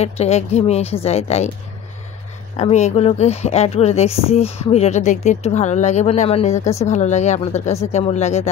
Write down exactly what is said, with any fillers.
একটু একঘেয়েমি এসে যায়, তাই আমি এগুলোকে অ্যাড করে দেখছি। ভিডিওটা দেখতে একটু ভালো লাগে, মানে আমার নিজের কাছে ভালো লাগে, আপনাদের কাছে কেমন লাগে